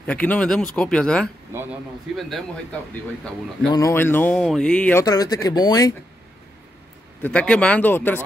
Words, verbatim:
Y aquí no vendemos copias, ¿verdad? No, no, no, sí vendemos, ahí está, digo, ahí está uno acá. No, no, él no, y otra vez te quemó, ¿eh? Te está no, quemando, tres